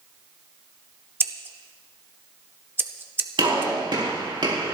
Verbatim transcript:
(no speech)